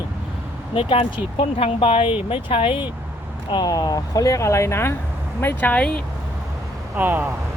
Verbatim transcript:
ในการฉีดพ่นทางใบไม่ใช้เอ่อเขาเรียกอะไรนะไม่ใช้เอ่อ